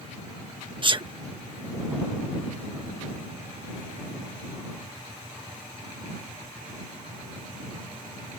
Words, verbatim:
(no speech)